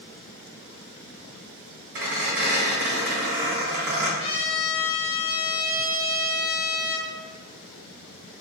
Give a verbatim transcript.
(no speech)